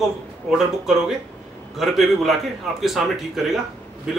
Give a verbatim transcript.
Order book करोगे घर पे भी बुला के आपके सामने ठीक करेगा।